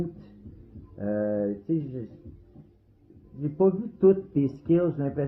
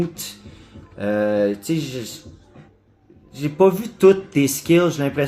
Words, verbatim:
Euh, tu sais, j'ai pas vu toutes tes skills, j'ai l'impression